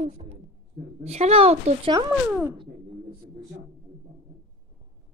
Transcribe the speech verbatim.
Shout out to Jama.